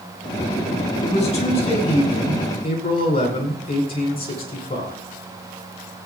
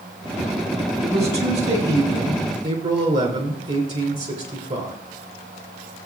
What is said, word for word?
It was Tuesday evening, April eleventh, eighteen sixty-five.